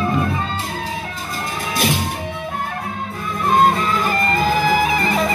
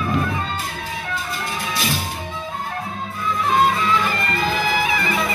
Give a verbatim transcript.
(no speech)